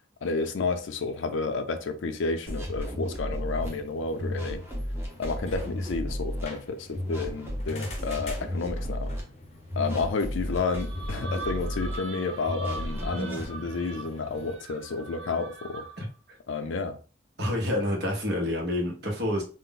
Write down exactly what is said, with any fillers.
And it's nice to sort of have a, a better appreciation of, of what's going on around me in the world, really. Um, I can definitely see the sort of benefits of doing, doing uh, economics now. Um, I hope you've learned a thing or two from me about um, animals and diseases and that, and what to sort of look out for. Um, yeah. Oh yeah, no, definitely. I mean, before